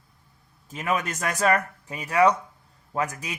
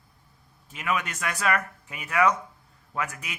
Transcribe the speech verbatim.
Do you know what these dice are? Can you tell? One's a D